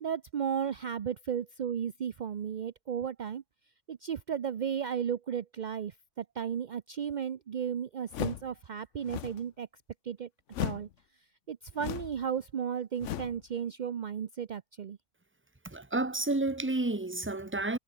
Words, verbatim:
That small habit felt so easy for me, yet over time, it shifted the way I looked at life. The tiny achievement gave me a sense of happiness I didn't expect it at all. It's funny how small things can change your mindset actually. Absolutely. Sometimes